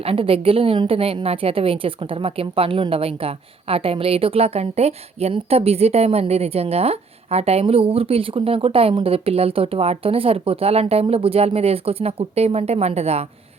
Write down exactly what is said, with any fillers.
అంటే దగ్గరలో నేను ఉంటే నా చేత వేయించేసుకుంటారు, మాకేం పనులు ఉండవు ఇంకా ఆ టైంలో. ఎయిట్ ఓ క్లాక్ అంటే ఎంత బిజీ టైం అండి నిజంగా. ఆ టైంలో ఊరు పీల్చుకుంటానికి కూడా టైం ఉండదు, పిల్లలతోటి వాటితోనే సరిపోతుంది. అలాంటి టైంలో భుజాల మీద వేసుకొచ్చి నాకు కుట్టేయమంటే మంటదా.